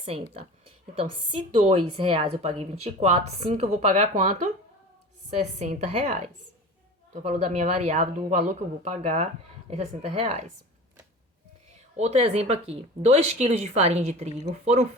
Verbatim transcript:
sessenta. Então, se dois reais eu paguei vinte e quatro, cinco eu vou pagar quanto? sessenta reais. Então, o valor da minha variável, do valor que eu vou pagar, é sessenta reais. Outro exemplo aqui. dois quilos de farinha de trigo foram